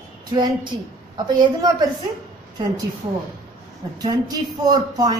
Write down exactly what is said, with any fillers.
Twenty. அப்ப எதுமா பெருசு? Twenty four. Twenty four point